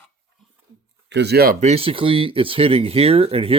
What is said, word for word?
Because, yeah, basically it's hitting here and here.